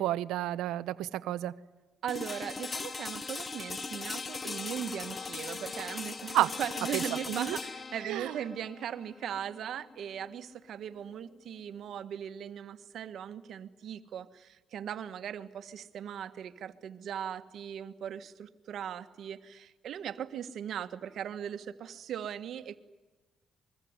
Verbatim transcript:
fuori da, da, da questa cosa? Allora, diciamo che è una cosa che mi ha insegnato il non bianchino, perché Ah, un paio di anni fa è venuta a imbiancarmi casa e ha visto che avevo molti mobili in legno massello anche antico, che andavano magari un po' sistemati, ricarteggiati, un po' ristrutturati. E lui mi ha proprio insegnato, perché era una delle sue passioni, e